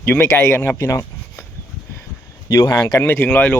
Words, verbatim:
อยู่ไม่ไกลกันครับพี่น้องอยู่ห่างกันไม่ถึงร้อยโล